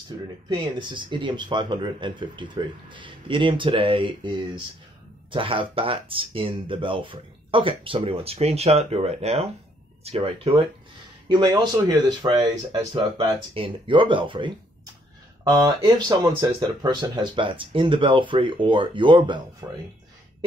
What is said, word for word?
Student Nick P, and this is idioms five hundred fifty-three. The idiom today is to have bats in the belfry. Okay, somebody wants a screenshot, do it right now. Let's get right to it. You may also hear this phrase as to have bats in your belfry. Uh, if someone says that a person has bats in the belfry or your belfry,